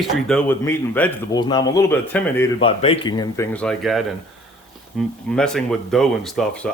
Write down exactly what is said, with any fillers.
pastry though with meat and vegetables. Now I'm a little bit intimidated by baking and things like that and messing with dough and stuff. So